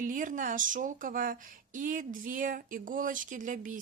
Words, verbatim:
ювелирная, шелковая и две иголочки для бисера.